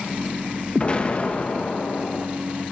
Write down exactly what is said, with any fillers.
(no speech)